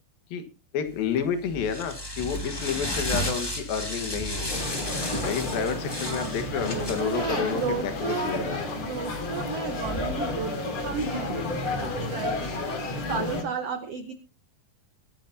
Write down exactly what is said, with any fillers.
कि एक लिमिट ही है ना, कि वो इस लिमिट से ज़्यादा उनकी अर्निंग नहीं होगी। वहीं प्राइवेट सेक्टर में आप देख रहे होंगे करोड़ों करोड़ों के पैकेजेस मिल रहे हैं। सालों साल आप एक ही